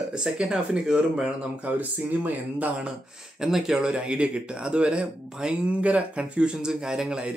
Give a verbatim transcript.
Second ഹാഫിന് കയറുമ്പോഴാണ് നമുക്ക് ആ ഒരു സിനിമ എന്താണ് എന്നൊക്കെയുള്ള ഒരു ഐഡിയ കിട്ടുക. അതുവരെ ഭയങ്കര കൺഫ്യൂഷൻസും കാര്യങ്ങളായിരിക്കും.